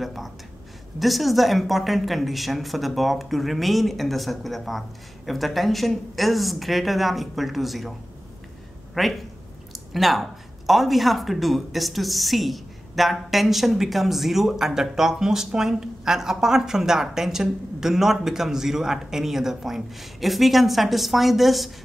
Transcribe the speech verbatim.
path. This is the important condition for the bob to remain in the circular path if the tension is greater than or equal to zero. Right? Now, all we have to do is to see that tension becomes zero at the topmost point, and apart from that, tension do not become zero at any other point. If we can satisfy this,